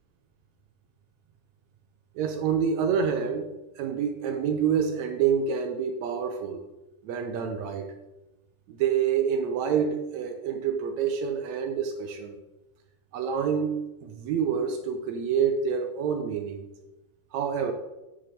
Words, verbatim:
Yes, on the other hand, ambi- ambiguous ending can be powerful when done right. They invite uh, interpretation and discussion, allowing viewers to create their own meanings. However,